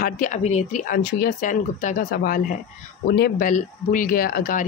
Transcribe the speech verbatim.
भारतीय अभिनेत्री अंशुया सेन गुप्ता का सवाल है, उन्हें बुल्गारिया